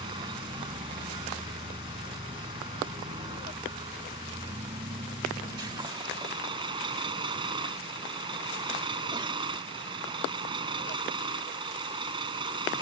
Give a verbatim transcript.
(no speech)